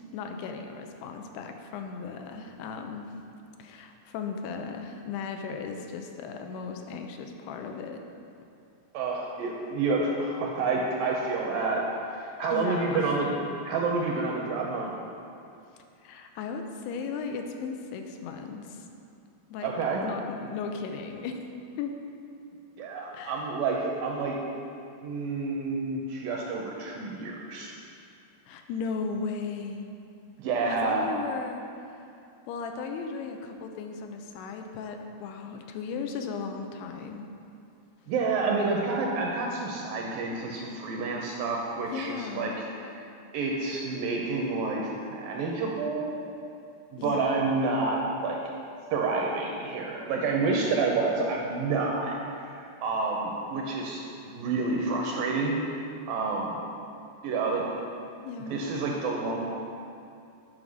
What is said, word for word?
not getting a response back from the um, from the manager is just the most anxious part of it. Uh, it, you have, I, I feel that. How long have you been on the, how long have you been on the job hunt? I would say like it's been six months. Like, okay. No, no kidding. Yeah, I'm like, I'm like, mm, just over two years. No way. Yeah. Well, I thought you were doing a couple things on the side, but wow, two years is a long time. Yeah, I mean, I've got I've got some side gigs and some freelance stuff, which is Yeah. like it's making life manageable, but Yeah. I'm not like thriving here. Like I wish that I was. I'm not, um, which is really frustrating. Um, you know, Yeah. this is like the long